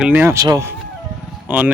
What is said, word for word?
নিয়ে আসো অনেক